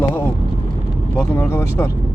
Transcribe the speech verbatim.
Daha o. Bakın arkadaşlar.